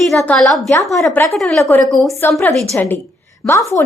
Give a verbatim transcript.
ఈ రకాల వ్యాపార ప్రకటనల కొరకు సంప్రదించండి మా ఫోన్